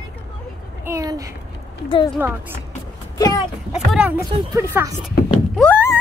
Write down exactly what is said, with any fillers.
And there's logs. Dad, let's go down. This one's pretty fast. Woo!